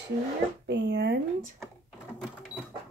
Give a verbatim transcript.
to your band.